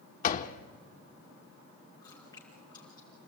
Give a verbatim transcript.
(no speech)